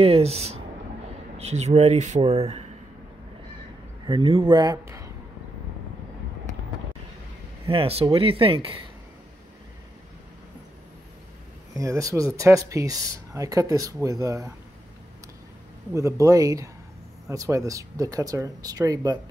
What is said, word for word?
is she's ready for her new wrap. Yeah, so what do you think? Yeah, this was a test piece. I cut this with a with a blade. That's why the the cuts are straight, but